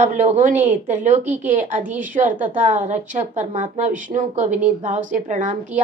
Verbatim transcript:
अब लोगों ने त्रिलोकी के अधीश्वर तथा रक्षक परमात्मा विष्णु को विनीत भाव से प्रणाम किया।